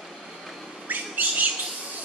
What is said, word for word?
(no speech)